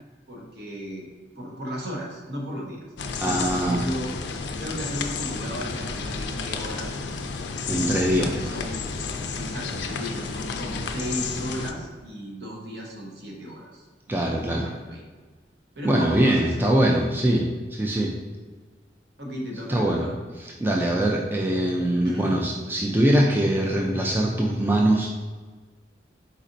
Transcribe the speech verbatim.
porque por, por las horas, no por los días. Ah. Yo tengo que hacer un acumulador de horas. En tres días. Son seis horas y dos días son siete horas. Claro, claro. Pero bueno, bien, está bueno, sí, sí, sí. Okay, te toca. Está bueno. Dale, a ver, eh, bueno, si tuvieras que reemplazar tus manos